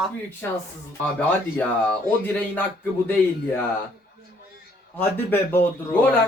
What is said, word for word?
Büyük şanssızlık. Abi hadi ya. O direğin hakkı bu değil ya. Hadi be Bodrum. Gol